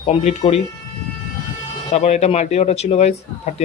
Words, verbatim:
Complete করি। তারপর এটা মাল্টি অর্ডার ছিল গাইস থার্টি